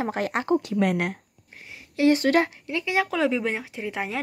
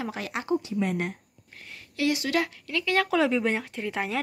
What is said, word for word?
sama kayak aku gimana? Ya ya sudah, ini kayaknya aku lebih banyak ceritanya